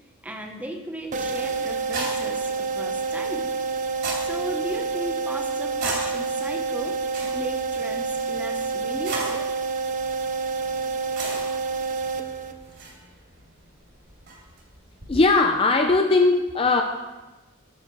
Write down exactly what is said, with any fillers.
and they create shared preferences across time. So, do you think faster fashion cycle make trends less meaningful? Yeah, I do think uh,